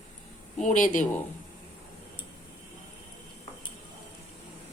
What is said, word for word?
মুড়ে দেব।